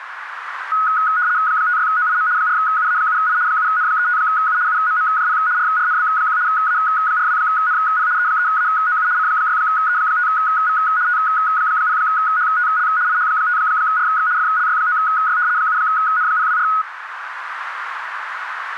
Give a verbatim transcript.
(no speech)